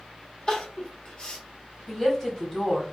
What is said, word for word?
He lifted the door.